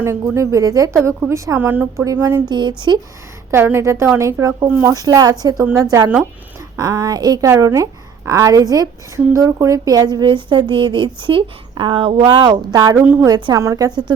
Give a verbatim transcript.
অনেক গুণে বেড়ে যায়। তবে খুবই সামান্য পরিমাণে দিয়েছি, কারণ এটাতে অনেক রকম মশলা আছে তোমরা জানো, এই কারণে। আর এই যে সুন্দর করে পেঁয়াজ বেরেস্তা দিয়ে দিচ্ছি। ওয়াও, দারুণ হয়েছে, আমার কাছে তো